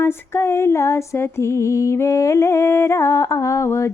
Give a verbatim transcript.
કૈલાસથી વેલેરા આવજો.